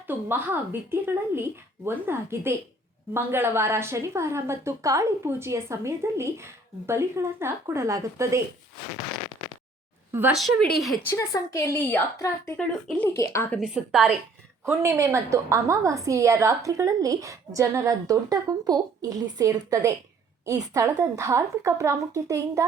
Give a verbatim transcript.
ಮತ್ತು ಮಹಾವಿದ್ಯೆಗಳಲ್ಲಿ ಒಂದಾಗಿದೆ. ಮಂಗಳವಾರ, ಶನಿವಾರ ಮತ್ತು ಕಾಳಿ ಪೂಜೆಯ ಸಮಯದಲ್ಲಿ ಬಲಿಗಳನ್ನು ಕೊಡಲಾಗುತ್ತದೆ. ವರ್ಷವಿಡೀ ಹೆಚ್ಚಿನ ಸಂಖ್ಯೆಯಲ್ಲಿ ಯಾತ್ರಾರ್ಥಿಗಳು ಇಲ್ಲಿಗೆ ಆಗಮಿಸುತ್ತಾರೆ. ಹುಣ್ಣಿಮೆ ಮತ್ತು ಅಮಾವಾಸ್ಯೆಯ ರಾತ್ರಿಗಳಲ್ಲಿ ಜನರ ದೊಡ್ಡ ಗುಂಪು ಇಲ್ಲಿ ಸೇರುತ್ತದೆ. ಈ ಸ್ಥಳದ ಧಾರ್ಮಿಕ ಪ್ರಾಮುಖ್ಯತೆಯಿಂದ